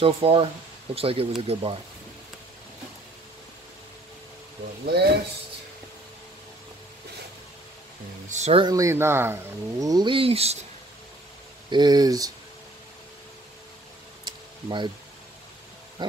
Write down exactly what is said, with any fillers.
So far, looks like it was a good buy. But last, and certainly not least, is my